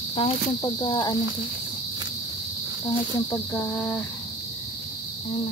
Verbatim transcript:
Pangit yung pagka ano guys. Pangit yung pagka ano